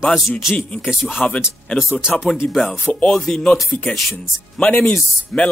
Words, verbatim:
Buzz U G in case you haven't, and also tap on the bell for all the notifications. My name is Mel.